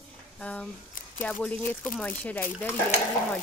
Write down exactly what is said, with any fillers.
क्या बोलेंगे इसको, मॉइस्चराइज़र। ये ये